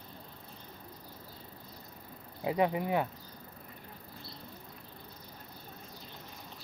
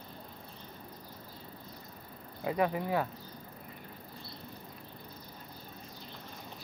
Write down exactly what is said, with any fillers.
Ayo sini ya.